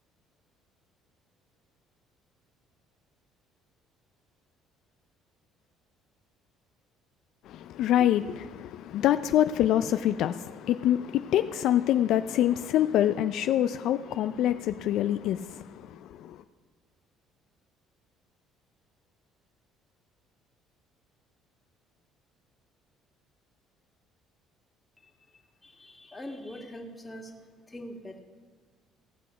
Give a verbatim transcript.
Right. That's what philosophy does. It, it takes something that seems simple and shows how complex it really is. and what helps us think better.